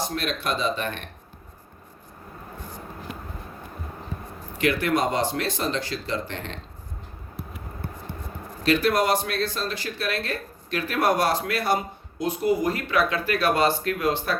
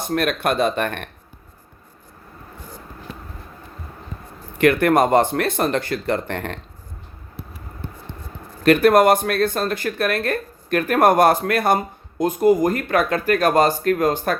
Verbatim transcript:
में रखा जाता है, कृत्रिम आवास में संरक्षित करते हैं। कृत्रिम आवास में कैसे संरक्षित करेंगे? कृत्रिम आवास में हम उसको वही प्राकृतिक आवास की व्यवस्था